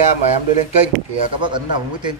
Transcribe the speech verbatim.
mà em đưa lên kênh thì các bác ấn vào mũi tên